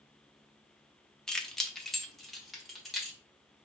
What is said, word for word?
(no speech)